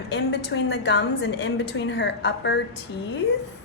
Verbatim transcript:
in between the gums and in between her upper teeth.